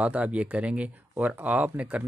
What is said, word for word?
बात आप ये करेंगे और आपने करना